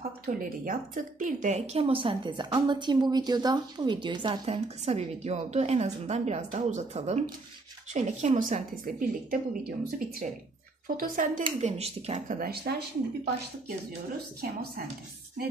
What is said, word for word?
faktörleri yaptık. Bir de kemosentezi anlatayım bu videoda. Bu video zaten kısa bir video oldu. En azından biraz daha uzatalım. Şöyle kemosentezle birlikte bu videomuzu bitirelim. Fotosentez demiştik arkadaşlar. Şimdi bir başlık yazıyoruz. Kemosentez. Ne